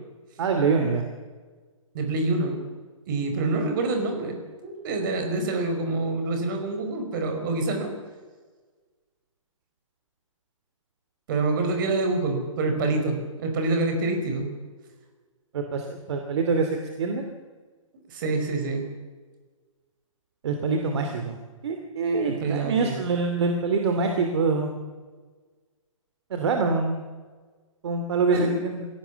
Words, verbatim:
Ah, de Play uno, ya. de Play uno. Y, pero no recuerdo el nombre. Debe, debe- debe ser algo como relacionado con Google, pero, o quizás no. Pero me acuerdo que era de Google, por el palito, el palito característico. Para el, pas- para el palito que se extiende, Sí, sí, sí. el palito mágico. ¿Qué, qué El palito extraño eso mágico. del, del palito mágico? Es raro, ¿no? Como un palo que se Eh, extiende.